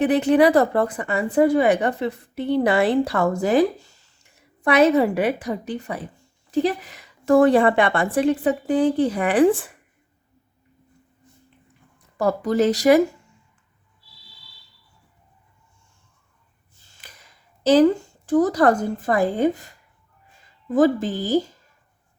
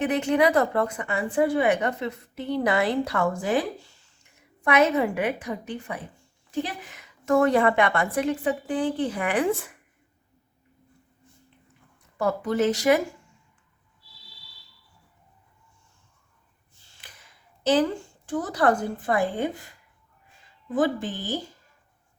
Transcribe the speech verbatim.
देख लेना, तो अप्रॉक्स आंसर जो आएगा fifty nine thousand five hundred thirty five. ठीक है, तो यहाँ पे आप आंसर लिख सकते हैं कि hence population in two thousand five would be